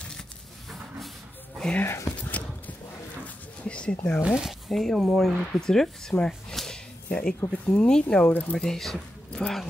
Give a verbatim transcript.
Ja. Wat is dit nou, hè? Heel mooi bedrukt, maar ja, ik heb het niet nodig. Maar deze bank